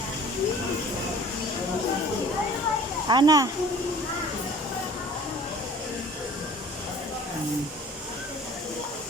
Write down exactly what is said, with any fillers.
Ana. Hmm.